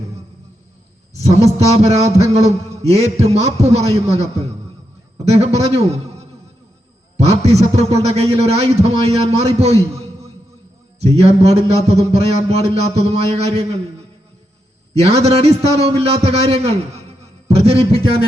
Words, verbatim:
സമസ്താപരാധങ്ങളും ഏറ്റു മാപ്പ് പറയുന്ന കത്ത്. അദ്ദേഹം പറഞ്ഞു, പാർട്ടി ശത്രുക്കളുടെ കയ്യിൽ ഒരു ആയുധമായി ഞാൻ മാറിപ്പോയി. ചെയ്യാൻ പാടില്ലാത്തതും പറയാൻ പാടില്ലാത്തതുമായ കാര്യങ്ങൾ, യാതൊരു അടിസ്ഥാനവുമില്ലാത്ത കാര്യങ്ങൾ പ്രചരിപ്പിക്കാൻ